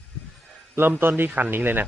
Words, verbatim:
เริ่มต้นที่คันนี้เลยนะ